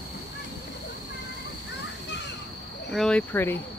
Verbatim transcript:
Really pretty.